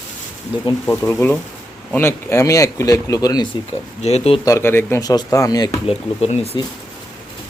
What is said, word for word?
দেখুন পটলগুলো অনেক, আমি এক কিলো এক কিলো করে নিছি, যেহেতু তরকারি একদম সস্তা আমি এক কিলো এক কিলো করে নিছি।